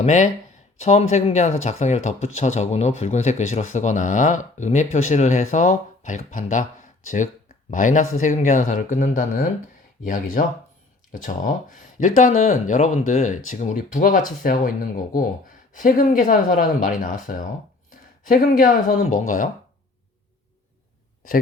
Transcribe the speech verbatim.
다음에 처음 세금계산서 작성일을 덧붙여 적은 후 붉은색 글씨로 쓰거나 음의 표시를 해서 발급한다. 즉 마이너스 세금계산서를 끊는다는 이야기죠. 그렇죠? 일단은 여러분들 지금 우리 부가가치세 하고 있는 거고 세금계산서라는 말이 나왔어요. 세금계산서는 뭔가요?